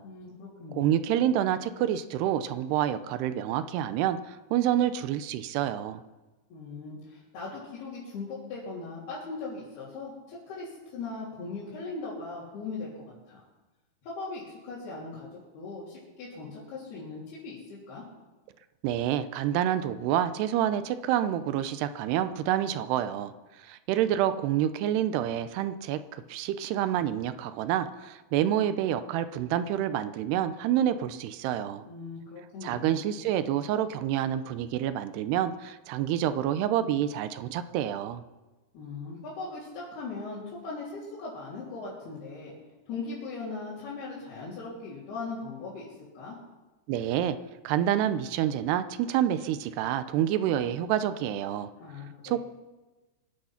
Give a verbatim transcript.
공유 캘린더나 체크리스트로 정보와 역할을 명확히 하면 혼선을 줄일 수 있어요. 네, 간단한 도구와 최소한의 체크 항목으로 시작하면 부담이 적어요. 예를 들어 공유 캘린더에 산책, 급식 시간만 입력하거나 메모 앱의 역할 분담표를 만들면 한눈에 볼 수 있어요. 작은 실수에도 서로 격려하는 분위기를 만들면 장기적으로 협업이 잘 정착돼요. 네, 간단한 미션제나 칭찬 메시지가 동기부여에 효과적이에요. 속